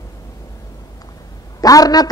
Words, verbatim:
कारण